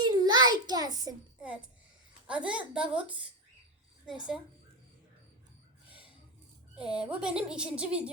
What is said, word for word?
like gelsin. Evet. Adı Davut. Neyse. Ee, bu benim ikinci videom.